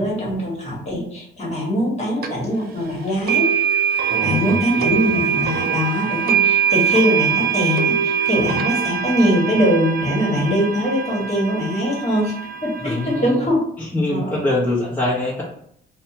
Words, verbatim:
Trong trường hợp đi là bạn muốn tán tỉnh một người bạn gái, bạn muốn tán tỉnh một người bạn đó, đúng không? Thì khi mà bạn có tiền thì bạn nó sẽ có nhiều cái đường để mà bạn đi tới cái con tim của bạn ấy hơn, đúng không? Ừm, con đường dù dặn dài này